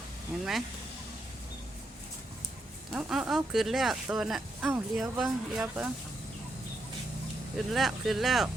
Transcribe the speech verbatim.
เห็นไหมเอาเอาเอาขึ้นแล้วตัวน่ะเอ้าเลี้ยวบ้างเลี้ยวบ้างขึ้นแล้วขึ้นแล้ว